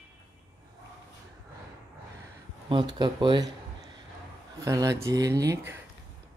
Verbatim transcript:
Вот какой холодильник.